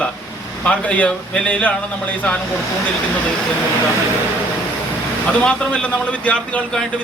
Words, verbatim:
വിലയിലാണ് നമ്മൾ ഈ സാധനം കൊടുത്തുകൊണ്ടിരിക്കുന്നത് എന്നുള്ളതാണ്. അതുമാത്രമല്ല, നമ്മൾ വിദ്യാർത്ഥികൾക്കായിട്ട്